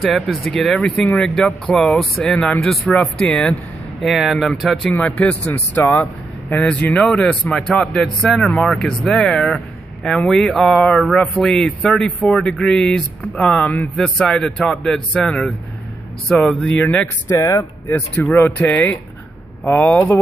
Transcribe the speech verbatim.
Step is to get everything rigged up close, and I'm just roughed in and I'm touching my piston stop, and as you notice my top dead center mark is there, and we are roughly thirty-four degrees um, this side of top dead center. So the, your next step is to rotate all the way